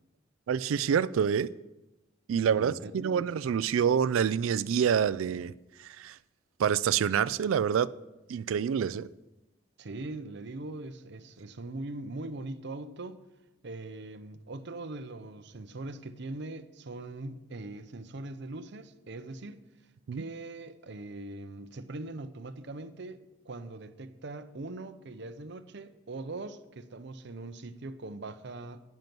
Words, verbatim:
Ay, sí es cierto, ¿eh? Y la verdad es que tiene buena resolución, las líneas guía de para estacionarse, la verdad, increíbles, ¿eh? Sí, le digo, es, es, es un muy, muy bonito auto. Eh, otro de los sensores que tiene son eh, sensores de luces, es decir, que eh, se prenden automáticamente cuando detecta uno que ya es de noche o dos que estamos en un sitio con baja